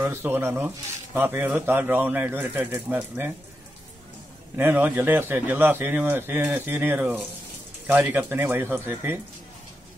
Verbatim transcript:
వివరిస్తూ ఉన్నాను. నా పేరు తాడి రామనాయుడు, రిటైర్డ్ హెడ్ మాస్టర్ని. నేను జిల్లా జిల్లా సీనియర్ సీనియర్ కార్యకర్తని వైఎస్ఆర్సీపీ.